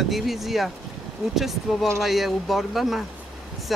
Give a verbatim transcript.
Divizija učestvovala je u borbama sa